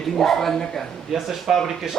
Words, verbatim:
E essas fábricas